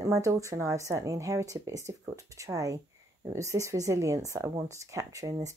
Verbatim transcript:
My daughter and I have certainly inherited, but it's difficult to portray. It was this resilience that I wanted to capture in this